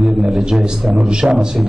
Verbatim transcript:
nel gesto, non riusciamo a sentire